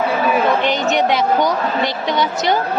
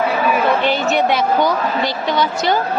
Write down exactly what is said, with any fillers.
তো এই যে দেখো, দেখতে পাচ্ছ